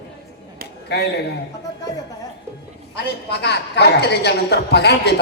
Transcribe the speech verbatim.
काय लेगा? अरे पगार काय केल्याच्या नंतर पगार देतात.